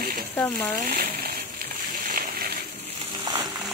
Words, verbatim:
Sama.